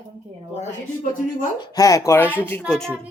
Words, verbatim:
হ্যাঁ কড়াইশুটির কচুরি।